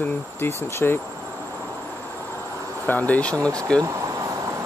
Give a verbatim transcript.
In decent shape. Foundation looks good.